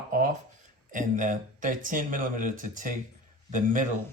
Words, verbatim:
off and the thirteen millimeter to take the middle